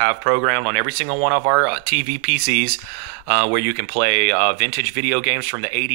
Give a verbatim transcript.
have programmed on every single one of our uh, T V P Cs, uh, where you can play uh, vintage video games from the eighties.